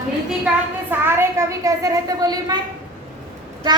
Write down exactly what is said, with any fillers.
नीतिकांत में सारे कवि कैसे रहते बोली मैं?